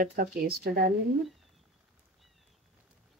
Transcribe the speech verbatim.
का पेस्ट डालेंगे।